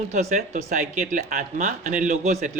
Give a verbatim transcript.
થશે તો સાયકી એટલે આત્મા અને લોગોસ એટલે